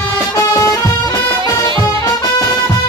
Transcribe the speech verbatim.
(no speech)